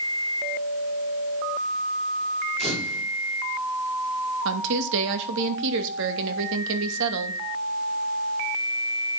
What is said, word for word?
On Tuesday I shall be in Petersburg and everything can be settled.